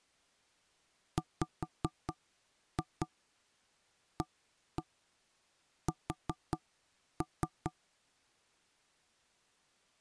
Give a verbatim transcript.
(no speech)